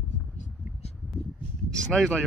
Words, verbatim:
Snows like